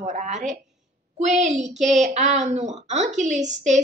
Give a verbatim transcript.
lavorare, quelli che hanno anche le stesse